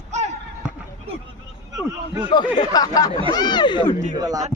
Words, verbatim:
Bukan.